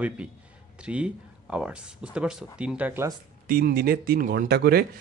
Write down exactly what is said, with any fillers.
ব্যাপী three hours. বুঝতে পারছো? তিনটা ক্লাস, তিন দিনে তিন ঘন্টা করে